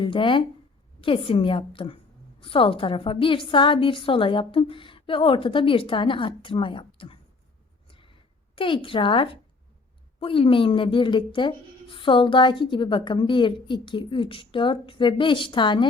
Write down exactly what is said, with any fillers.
şekilde kesim yaptım. Sol tarafa bir sağa bir sola yaptım ve ortada bir tane arttırma yaptım. Tekrar bu ilmeğimle birlikte soldaki gibi bakın bir iki üç dört ve beş tane